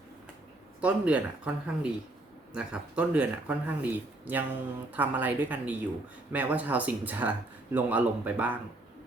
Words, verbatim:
ต้นเดือนอ่ะค่อนข้างดีนะครับต้นเดือนอ่ะค่อนข้างดียังทำอะไรด้วยกันดีอยู่แม้ว่าชาวสิงห์จะลงอารมณ์ไปบ้าง